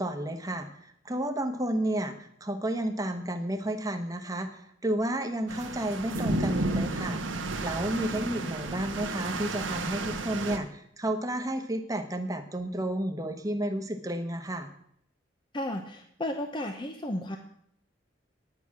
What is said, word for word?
ก่อนเลยค่ะเพราะว่าบางคนเนี่ยเขาก็ยังตามกันไม่ค่อยทันนะคะหรือว่ายังเข้าใจไม่ตรงกันอยู่เลยค่ะแล้วมีเทคนิคไหนบ้างไหมคะที่จะทำให้ทุกคนเนี่ยเขากล้าให้ฟีดแบ็กกันแบบตรงๆโดยที่ไม่รู้สึกเกรงอะค่ะค่ะเปิดโอกาสให้ส่งความ